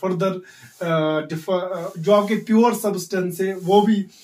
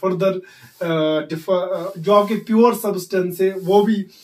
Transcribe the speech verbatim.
further जो आपके pure substance है वो भी